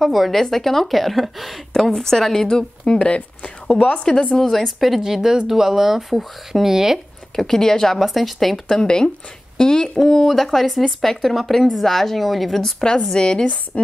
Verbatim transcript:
por favor, desse daqui eu não quero. Então será lido em breve. O Bosque das Ilusões Perdidas, do Alain Fournier, que eu queria já há bastante tempo também. E o da Clarice Lispector, Uma Aprendizagem, ou O Livro dos Prazeres.